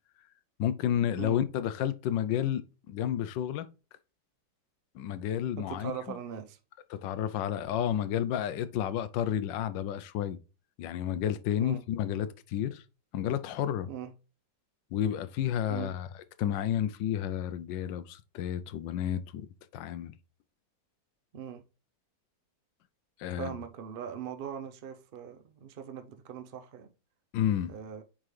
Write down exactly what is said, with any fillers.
ممكن لو انت مم. دخلت مجال جنب شغلك، مجال هتتعرف على معين، الناس. تتعرف على اه مجال بقى، اطلع بقى طري القعدة بقى شوية. يعني مجال تاني، مم. في مجالات كتير، مجالات حرة، مم. ويبقى مم. فيها اجتماعيا، فيها رجالة وستات وبنات وتتعامل. مم. آه. فاهمك. لا، الموضوع انا شايف انا شايف انك بتتكلم صح يعني. امم. آه،